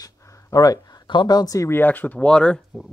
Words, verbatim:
All right, compound C reacts with water